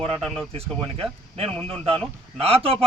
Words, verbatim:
పోరాటంలో తీసుకుపోనిక నేను ముందుంటాను. నాతో